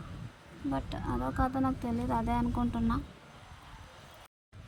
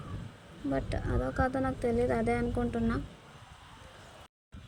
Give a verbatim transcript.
But అదో కాదో నాకు తెలియదు, అదే అనుకుంటున్నా.